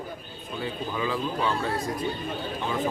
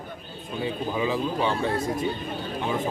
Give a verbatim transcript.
শুনে খুব ভালো লাগলো বা আমরা এসেছি আমরা